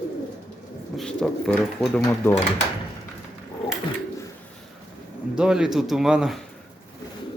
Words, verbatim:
Ось так, переходимо далі. Далі тут у мене